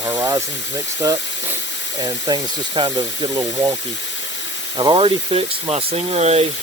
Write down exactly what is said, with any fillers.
horizons mixed up and things just kind of get a little wonky. I've already fixed my Stingray